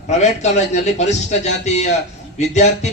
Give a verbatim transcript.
private ಕಾಲೇಜಿನಲ್ಲಿ ಪರಿಶಿಷ್ಟ ಜಾತಿಯ ವಿದ್ಯಾರ್ಥಿ